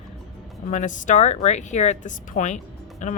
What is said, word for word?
I'm going to start right here at this point, and I'm